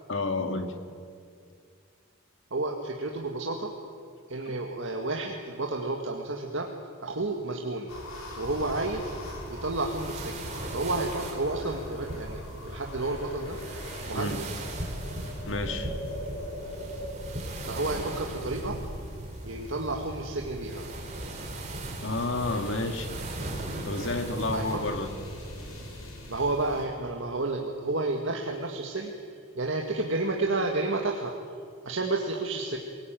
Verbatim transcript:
اه، قول لي. هو فكرته ببساطة إن آه، واحد البطل اللي هو بتاع المسلسل ده أخوه مسجون، وهو عايز يطلع أخوه من السجن. فهو هي- هو أصلا يعني الحد اللي هو البطل ده محامي. مم. ماشي. فهو هيفكر في طريقة يطلع أخوه من السجن بيها. اه، ماشي. طب ازاي هيطلعه هو وهيفكر، بره؟ ما هو بقى ما انا ما هقول لك بقى. هو هيدخل نفسه السجن، يعني هيرتكب جريمه كده، جريمه تافهه عشان بس يخش السجن.